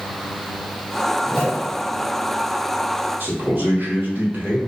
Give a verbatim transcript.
Supposing she is detained.